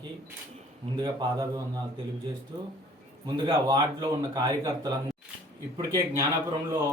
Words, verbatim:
కి ముందుగా పాదాభివందనాలు తెలియజేస్తూ ముందుగా వార్డులో ఉన్న కార్యకర్తలను ఇప్పటికే జ్ఞానాపురంలో